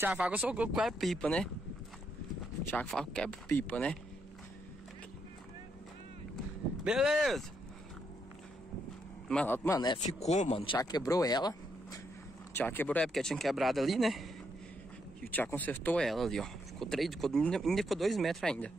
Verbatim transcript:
Thiago fala que eu sou que é pipa, né? Thiago fala que é pipa, né? Beleza. Mano, mano, é, ficou, mano. O Thiago quebrou ela. O Thiago quebrou ela porque tinha quebrado ali, né? E o Thiago consertou ela ali, ó. Ficou três, ficou, ainda ficou dois metros ainda.